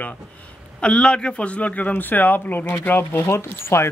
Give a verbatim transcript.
अल्लाह के फजल और करम से आप लोगों का बहुत फ़ायदा